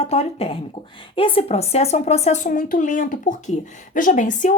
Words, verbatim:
respiratório térmico. Esse processo é um processo muito lento. Por quê? Veja bem, se eu